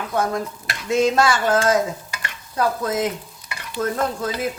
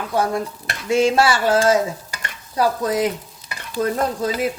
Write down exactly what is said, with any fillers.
ก่อนมันดีมากเลยชอบคุยคุยนู่นคุยนี่